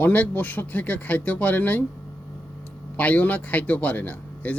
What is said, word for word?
অনেক বছর থেকে খাইতেও পারে নাই, পাইও না, খাইতেও পারে না।